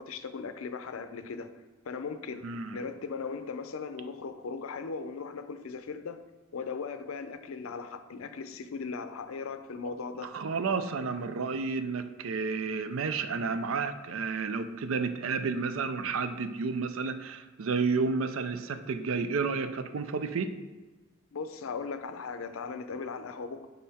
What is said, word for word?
جربتش تاكل اكل بحري قبل كده، فانا ممكن امم. نرتب انا وانت مثلا ونخرج خروجه حلوه ونروح ناكل في زفير ده، وادوقك بقى الاكل اللي على حق، الاكل السي فود اللي على حق. ايه رايك في الموضوع ده؟ خلاص انا من رايي انك آه، ماشي، انا معاك. آه، لو كده نتقابل مثلا ونحدد يوم مثلا زي يوم مثلا السبت الجاي، ايه رايك؟ هتكون فاضي فيه؟ بص هقول لك على حاجه، تعالى نتقابل على القهوه بكره.